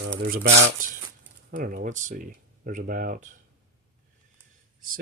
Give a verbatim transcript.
Uh, there's about, I don't know, let's see, there's about